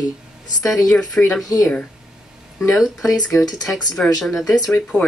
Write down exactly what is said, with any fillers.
Study your freedom here. Note: please go to text version of this report.